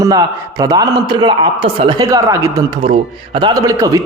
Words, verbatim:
ಪ್ರಧಾನಮಂತ್ರಿಗಳ ಆಪ್ತ ಸಲಹೆಗಾರರಾಗಿದ್ದಂಥವರು. ಅದಾದ ಬಳಿಕ